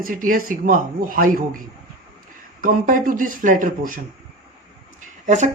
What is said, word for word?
Density है sigma वो high होगी compare to this flatter portion. ऐसा